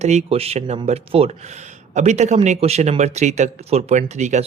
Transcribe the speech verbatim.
Three question number four. अभी तक हमने क्वेश्चन नंबर थ्री तक फोर पॉइंट थ्री का